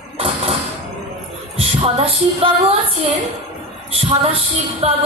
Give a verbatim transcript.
সদাশিববাবু আছেন? সদাশিববাবু